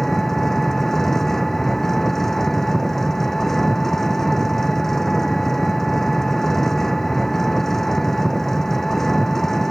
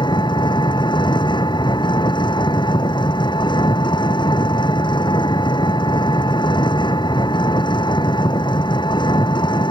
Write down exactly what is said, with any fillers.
(no speech)